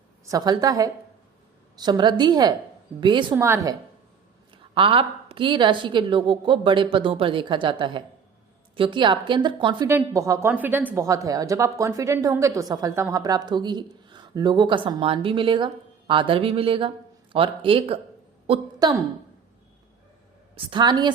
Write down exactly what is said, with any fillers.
सफलता है, समृद्धि है, बेशुमार है। आपकी राशि के लोगों को बड़े पदों पर देखा जाता है क्योंकि आपके अंदर कॉन्फिडेंट बहुत कॉन्फिडेंस बहुत है और जब आप कॉन्फिडेंट होंगे तो सफलता वहां प्राप्त होगी ही। लोगों का सम्मान भी मिलेगा, आदर भी मिलेगा और एक उत्तम स्थानीय